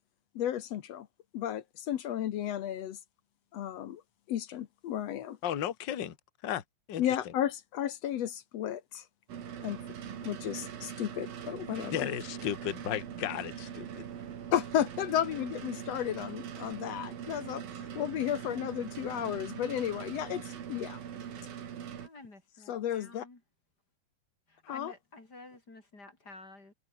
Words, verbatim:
They're central, but central Indiana is um, eastern, where I am. Oh, no kidding. Huh. Interesting. Yeah, our, our state is split, and, which is stupid, but whatever. That is stupid. My God, it's stupid. Don't even get me started on, on that, because I'll, we'll be here for another two hours. But anyway, yeah, it's, yeah. I miss so there's that. Huh? I, I said I just miss Naptown. I just